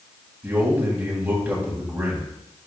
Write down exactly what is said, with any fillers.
The old Indian looked up with a grin.